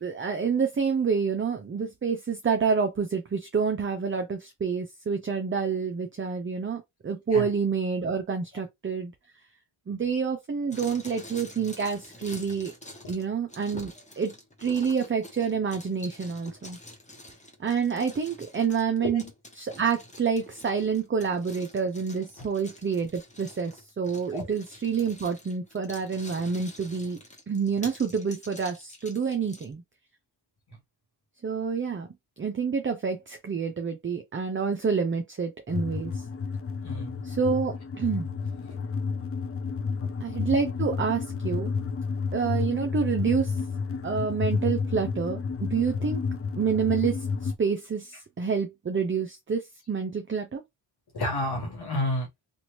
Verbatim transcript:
Uh, in the same way, you know, the spaces that are opposite, which don't have a lot of space, which are dull, which are, you know, uh, Yeah. poorly made or constructed, they often don't let you think as freely, you know, and it really affects your imagination also. And I think environments act like silent collaborators in this whole creative process. So it is really important for our environment to be, you know, suitable for us to do anything. So yeah, I think it affects creativity and also limits it in ways. So I'd like to ask you, uh, you know, to reduce uh, mental clutter, do you think minimalist spaces help reduce this mental clutter? Yeah, um,